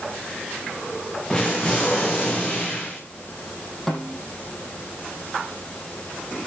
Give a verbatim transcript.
(no speech)